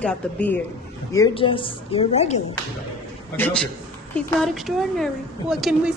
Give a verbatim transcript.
got the beard. You're just, you're regular. I can help you. He's not extraordinary. What can we